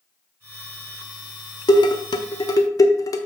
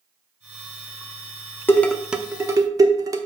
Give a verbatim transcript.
(no speech)